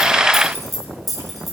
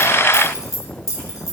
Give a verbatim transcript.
(no speech)